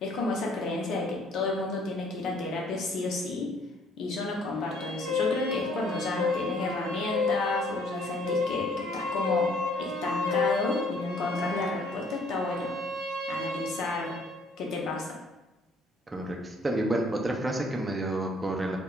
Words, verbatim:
Es como esa creencia de que todo el mundo tiene que ir a terapia sí o sí, y yo no comparto eso. Yo creo que es cuando ya no tienes herramientas o ya sentís que, que estás como estancado y no encontrás la respuesta, está bueno analizar qué te pasa. Correcto. También, bueno, otra frase que medio correla